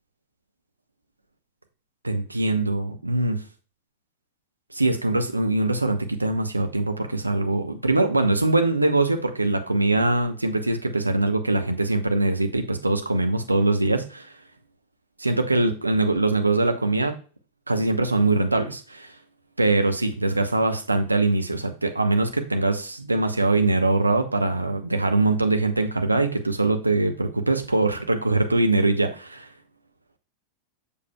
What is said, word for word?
Te entiendo. Mm. Sí, es que un, res- un- y un restaurante quita demasiado tiempo porque es algo. Primero, bueno, es un buen negocio porque la comida siempre tienes que pensar en algo que la gente siempre necesita y pues todos comemos todos los días. Siento que el- el nego- los negocios de la comida casi siempre son muy rentables. Pero sí, desgasta bastante al inicio. O sea, te- a menos que tengas demasiado dinero ahorrado para dejar un montón de gente encargada y que tú solo te preocupes por recoger tu dinero y ya.